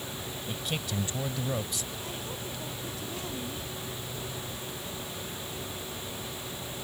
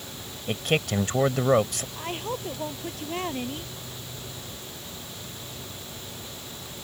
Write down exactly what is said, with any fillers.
It kicked him toward the ropes. I hope it won't put you out any.